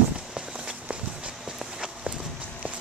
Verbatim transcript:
(no speech)